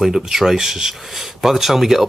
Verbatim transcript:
cleaned up the traces. By the time we get up